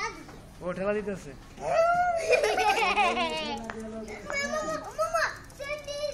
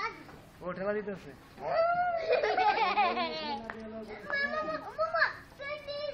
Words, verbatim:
ও ঠেলা দিতেছে।